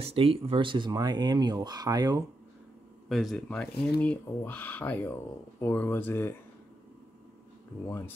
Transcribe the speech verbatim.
State versus Miami, Ohio. What is it? Miami, Ohio. Or was it one